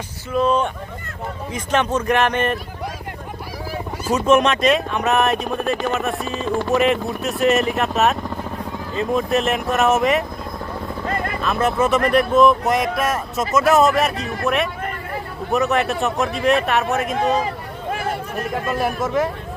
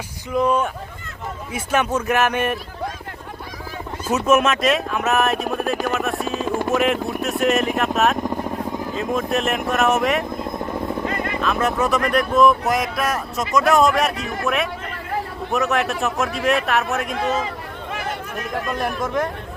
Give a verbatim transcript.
আসলো ইসলামপুর গ্রামের ফুটবল মাঠে। আমরা ইতিমধ্যে দেখতে পাচ্ছি উপরে ঘুরতেছে হেলিকপ্টার, এই মুহূর্তে ল্যান্ড করা হবে। আমরা প্রথমে দেখব কয়েকটা চক্কর দেওয়া হবে আর কি, উপরে উপরে কয়েকটা চক্কর দিবে, তারপরে কিন্তু হেলিকপ্টার ল্যান্ড করবে।